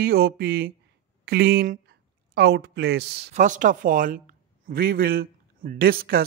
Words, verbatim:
C O P, clean out place. First of all, we will discuss